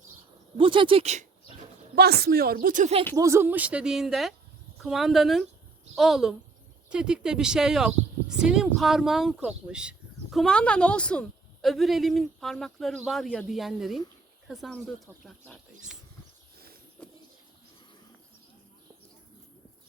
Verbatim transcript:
bu tetik basmıyor, bu tüfek bozulmuş dediğinde kumandanın oğlum tetikte bir şey yok, senin parmağın kopmuş. Kumandan olsun, öbür elimin parmakları var ya diyenlerin kazandığı topraklardayız.